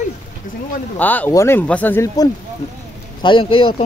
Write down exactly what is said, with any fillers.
Ah, ano yung basan cellphone. Sayang kayo.